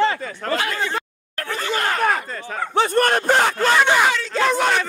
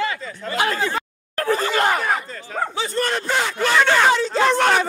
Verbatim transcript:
Let's run it back right now!